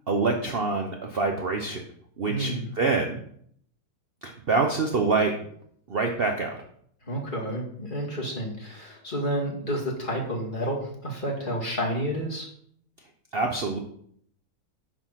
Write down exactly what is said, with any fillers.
electron vibration, which mm. then bounces the light right back out. Okay, interesting. So then, does the type of metal affect how shiny it is? Absolutely.